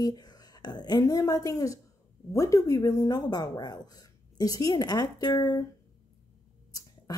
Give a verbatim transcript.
Uh, and then my thing is, what do we really know about Ralph? Is he an actor?